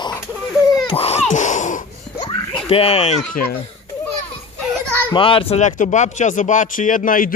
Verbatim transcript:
Pięknie. Marcel, jak to babcia zobaczy, jedna i druga.